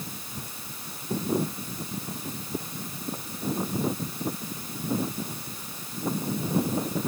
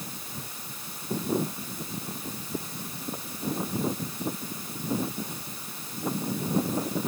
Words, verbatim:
(no speech)